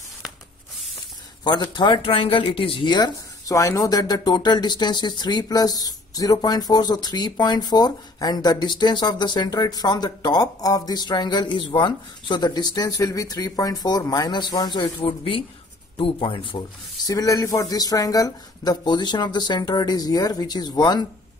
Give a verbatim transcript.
For the third triangle, it is here. So I know that the total distance is three plus zero point four, so three point four, and the distance of the centroid from the top of this triangle is one. So the distance will be three point four minus one, so it would be two point four. Similarly, for this triangle, the position of the centroid is here, which is one